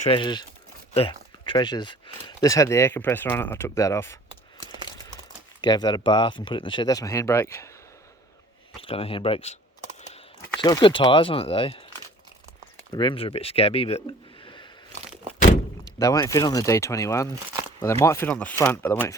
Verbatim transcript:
treasures. There, treasures. This had the air compressor on it. I took that off. Gave that a bath and put it in the shed. That's my handbrake. It's got no handbrakes. It's got good tyres on it though. The rims are a bit scabby, but they won't fit on the D twenty-one. Well, they might fit on the front, but they won't fit